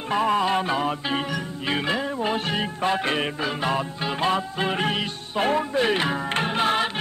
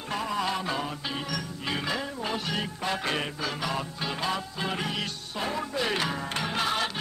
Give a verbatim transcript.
花火夢を仕掛ける夏祭りそれ